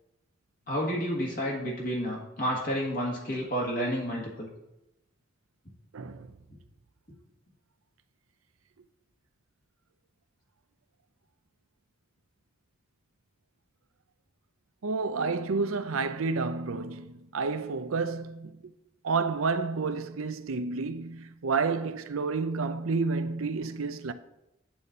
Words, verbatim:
How did you decide between uh, mastering one skill or learning multiple? Oh, I choose a hybrid approach. I focus on one core skills deeply while exploring complementary skills like